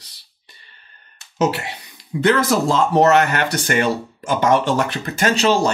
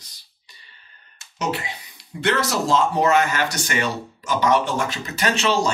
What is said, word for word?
Okay, there is a lot more I have to say about electric potential, like